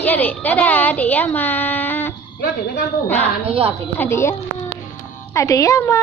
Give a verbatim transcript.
Ya adik, dadah adik Yama. Adik Yama. Adik Yama.